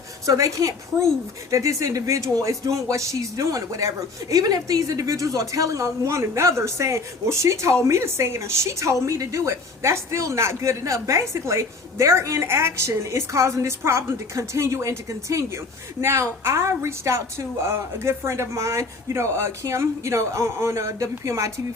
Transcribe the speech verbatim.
So they can't prove that this individual is doing what she's doing or whatever. Even if these individuals are telling on one another saying, well, she told me to say it and she told me to do it, that's still not good enough. Basically, their inaction is causing this problem to continue and to continue. Now, I reached out to uh, a good friend of mine, you know, uh, Kim, you know, on, on uh, W P M I T V